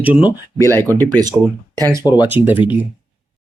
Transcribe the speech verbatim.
জন্য বেল আইকনটি প্রেস করুন। Thanks for watching the video.